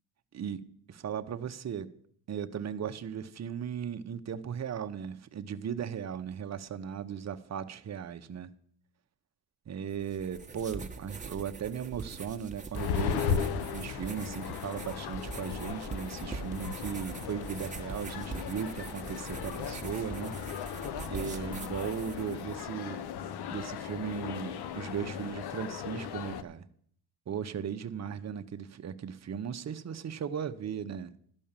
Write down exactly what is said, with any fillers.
E, e falar pra você, é, eu também gosto de ver filme em tempo real, né? De vida real, né? Relacionados a fatos reais, né? É, pô, eu, eu até me emociono, né? Quando eu vejo uns filmes assim que fala bastante com a gente, né? Esses filmes que foi vida real, a gente viu o que aconteceu com a pessoa, né? É, igual do- desse, desse filme, os dois filmes de Francisco, né, cara? Pô, chorei demais vendo aquele, fi- aquele filme. Não sei se você chegou a ver, né?